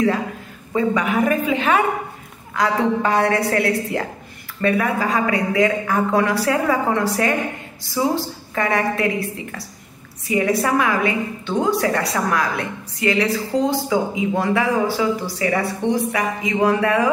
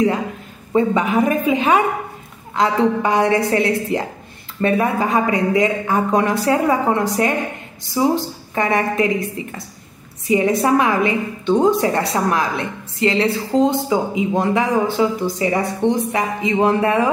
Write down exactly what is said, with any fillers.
pues vas a reflejar a tu Padre Celestial, ¿verdad? Vas a aprender a conocerlo, a conocer sus características. Si Él es amable, tú serás amable. Si Él es justo y bondadoso, tú serás justa y bondadosa.